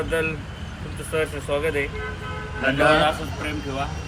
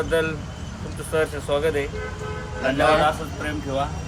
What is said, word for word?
बद्दल तुमचं सहर्ष स्वागत आहे. धन्यवाद. असंच प्रेम ठेवा.